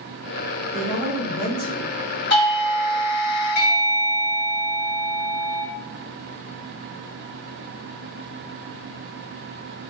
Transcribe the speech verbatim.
They know when to.